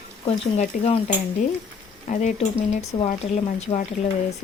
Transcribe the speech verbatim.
కొంచెం గట్టిగా ఉంటాయండి. అదే టూ మినిట్స్ వాటర్లో మంచి వాటర్లో వేసి